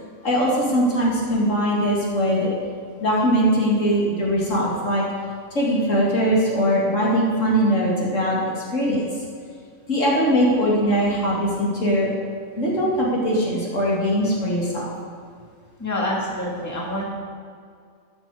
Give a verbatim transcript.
I also sometimes combine this with documenting the, the results, like taking photos or writing funny notes about experience. Do you ever make ordinary hobbies into little competitions or games for yourself? No, absolutely. I want